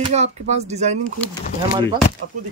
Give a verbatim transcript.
आपके पास डिजाइनिंग खूब है हमारे पास, आपको